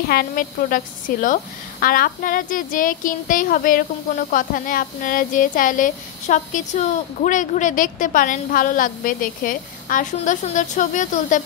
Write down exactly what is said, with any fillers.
Handmade products ছিল। আর আপনারা যে যে কিনতেই হবে এরকম কোনো কথা নেই, আপনারা যে চাইলে সব কিছু ঘুরে ঘুরে দেখতে পারেন, ভালো লাগবে দেখে, আর সুন্দর সুন্দর ছবিও তুলতে